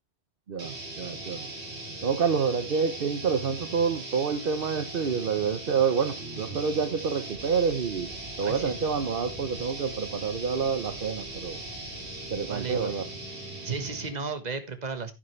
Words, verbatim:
Ya, ya, ya. No, Carlos, de verdad que, que interesante todo, todo el tema este y la evidencia de hoy. Bueno, yo espero ya que te recuperes y te voy Ay, a tener sí. que abandonar porque tengo que preparar ya la, la cena, pero interesante Vale, de igual. verdad. Sí, sí, sí, no, ve, prepara las